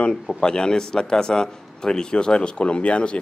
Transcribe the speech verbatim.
Popayán es la casa religiosa de los colombianos y